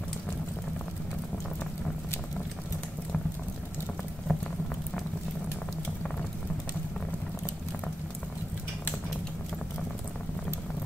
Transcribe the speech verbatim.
(no speech)